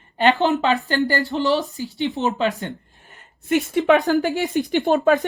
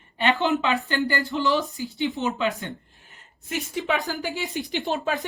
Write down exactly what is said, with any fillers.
এখন পার্সেন্টেজ হলো sixty four percent sixty percent থেকে সিক্সটি ফোর পার্সেন্ট